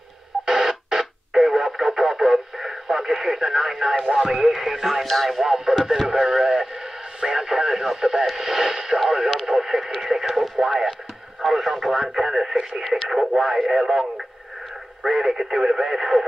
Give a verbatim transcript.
Okay, Walt, no problem. Well, I'm just using a nine nine one, a E C nine nine one, but a bit of a, uh, my antenna's not the best. It's a horizontal sixty-six foot wire. Horizontal antenna, sixty-six foot wide, uh, long. Really could do with a vertical.